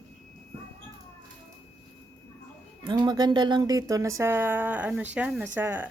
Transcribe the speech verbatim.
Ang maganda lang dito, nasa ano siya, nasa